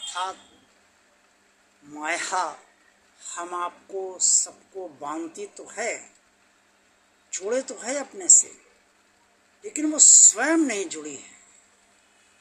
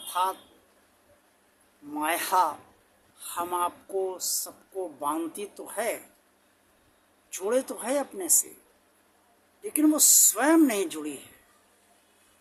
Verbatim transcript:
अर्थात माया हम आपको सबको बांधती तो है, जुड़े तो है अपने से, लेकिन वो स्वयं नहीं जुड़ी है।